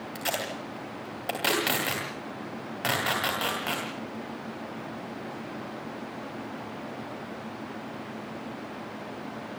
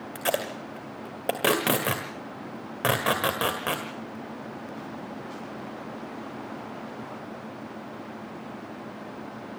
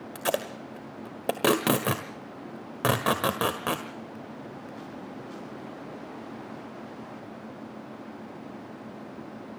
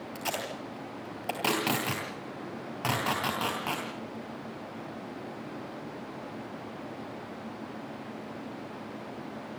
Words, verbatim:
(no speech)